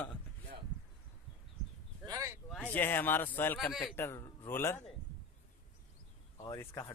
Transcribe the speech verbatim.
ये है हमारा सॉइल कंपैक्टर रोलर और इसका